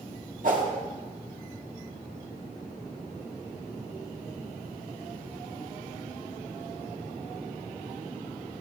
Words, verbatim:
(no speech)